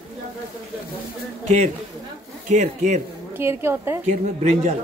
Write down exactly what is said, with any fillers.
केर केर केर केर क्या होता है? केर में ब्रिंजल।